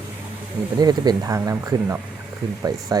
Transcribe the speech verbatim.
นี่ตัวนี้ก็จะเป็นทางน้ำขึ้นเนาะขึ้นไปใส่